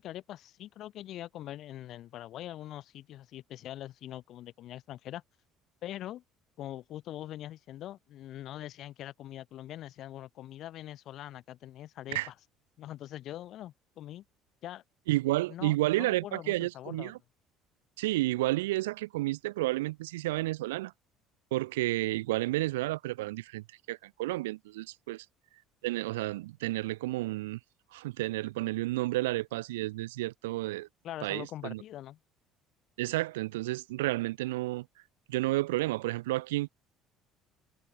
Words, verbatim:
que arepas sí creo que llegué a comer en, en Paraguay, algunos sitios así especiales, así no como de comida extranjera, pero como justo vos venías diciendo, no decían que era comida colombiana, decían, bueno, comida venezolana, acá tenés arepas, ¿no? Entonces yo, bueno, comí, ya Igual, no, igual y no la arepa recuerdo que mucho el hayas sabor, la verdad. comido, sí, igual y esa que comiste probablemente sí sea venezolana, porque igual en Venezuela la preparan diferente que acá en Colombia, entonces pues, tener- o sea, tenerle como un, tener, ponerle un nombre a la arepa si es de cierto de Claro, es algo país, pues no. compartido, ¿no? Exacto, entonces realmente no, yo no veo problema. Por ejemplo, aquí en